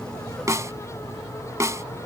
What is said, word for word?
(no speech)